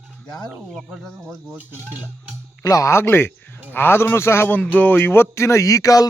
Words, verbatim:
ಯಾರು ಒಕ್ಕಲ್ದಾಗ ಹೋಗಿ ಹೋಗಿ ತಿಳ್ಸಿಲ್ಲ ಅಲ್ಲ. ಆಗಲಿ, ಆದ್ರೂ ಸಹ ಒಂದು ಇವತ್ತಿನ ಈ ಕಾಲದ